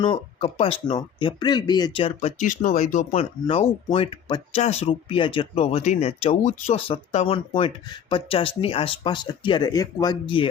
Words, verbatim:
નો કપાસનો April બે હજાર પચીસનો વાયદો પણ નવ પોઈન્ટ પચાસ રૂપિયા જેટલો વધીને ચૌદસો સત્તાવન પોઈન્ટ પચાસની આસપાસ અત્યારે એક વાગ્યે